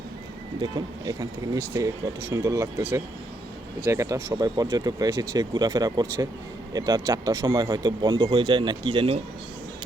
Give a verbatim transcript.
দেখুন এখান থেকে নিচ থেকে কত সুন্দর লাগতেছে জায়গাটা। সবাই পর্যটকরা এসেছে, ঘোরাফেরা করছে। এটা চারটার সময় হয়তো বন্ধ হয়ে যায় না কি জানি,